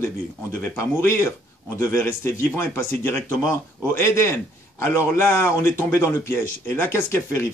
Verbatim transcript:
Au début, on ne devait pas mourir, on devait rester vivant et passer directement au Éden. Alors là, on est tombé dans le piège. Et là, qu'est-ce qu'elle fait, Rivka ?